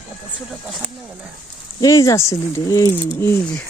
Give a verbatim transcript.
এই যাচ্ছিল এই এই